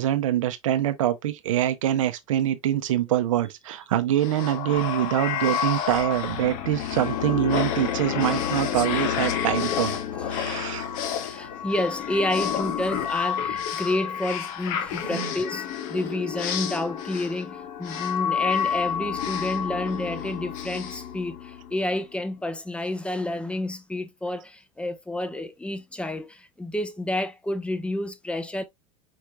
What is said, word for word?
doesn't understand a topic, A I can explain it in simple words again and again without getting tired. That is something even teachers might not always have time for. Yes, A I tutors are great for mm, practice, revision, doubt clearing, mm, and every student learned at a different speed. A I can personalize the learning speed for uh, for each child. This that could reduce pressure